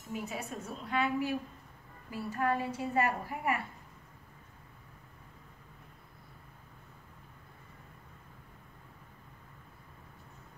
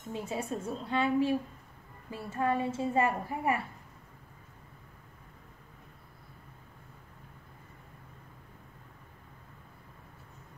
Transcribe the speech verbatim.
Mình sẽ sử dụng hai mi li, mình thoa lên trên da của khách hàng.